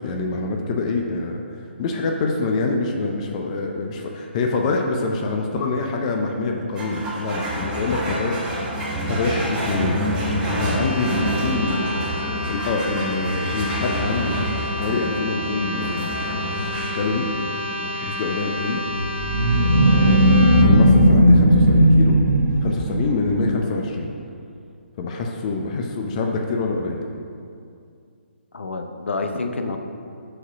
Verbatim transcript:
يعني معلومات كده ايه، آه، مش حاجات بيرسونال يعني، مش مش ف- آه، مش ف... هي فضايح بس مش على مستوى ان هي حاجه محميه بالقانون. لا انا بقول لك فضايح، فضايح اسميه عندي اه آه، الحاج عندي حوالي ألفين واتنين كالوري، استقبال كالوري. المصرف عندي خمسة وسبعين كيلو، خمسة وسبعين من ال مية وخمسة وعشرين، فبحسه بحسه مش عارف ده كتير ولا قليل. هو ده اي ثينك انه